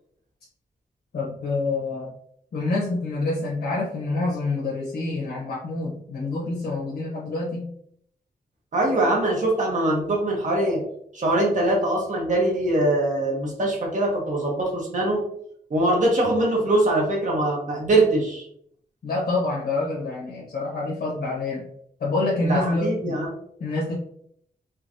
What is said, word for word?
طب آه، بمناسبة المدرسة، أنت عارف إن معظم المدرسين عم محمود ممدوح لسه موجودين لحد دلوقتي؟ ايوه يا عم، انا شفت عم ممدوح من حوالي شهرين ثلاثه، اصلا جالي آه، المستشفى كده، كنت بظبط له اسنانه وما رضيتش اخد منه فلوس على فكره، ما ما قدرتش. لا طبعا، ده راجل يعني بصراحة ليه فضل علينا. طب بقول لك، ده الناس دي حبيبي يا عم. الناس دي